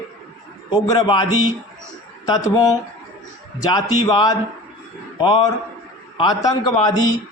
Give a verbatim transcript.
उग्रवादी तत्वों, जातिवाद और आतंकवादी